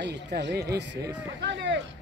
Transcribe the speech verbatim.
Ahí está, ¿ves? Ese, ese.